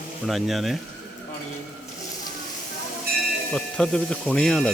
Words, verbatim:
ਬਣਾਈਆਂ ਨੇ। ਪੱਥਰ ਦੇ ਵਿੱਚ ਖੁਣੀਆਂ